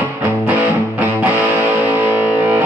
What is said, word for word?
(no speech)